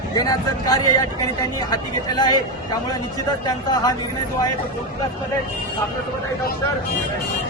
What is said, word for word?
घेण्याचं कार्य या ठिकाणी त्यांनी हाती घेतलेलं आहे. त्यामुळे निश्चितच त्यांचा हा निर्णय जो आहे तो कौतुकास्पद आहे. आपल्यासोबत आहे डॉक्टर